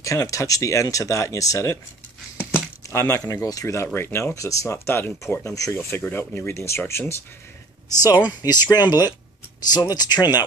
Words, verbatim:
kind of touch the end to that and you set it. I'm not going to go through that right now because it's not that important. I'm sure you'll figure it out when you read the instructions. So you scramble it. So let's turn that